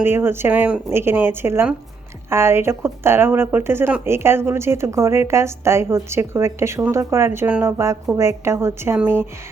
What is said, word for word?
দিয়ে হচ্ছে আমি এঁকে নিয়েছিলাম। আর এটা খুব তাড়াহুড়া করতেছিলাম, এই কাজগুলো যেহেতু ঘরের কাজ তাই হচ্ছে খুব একটা সুন্দর করার জন্য বা খুব একটা হচ্ছে আমি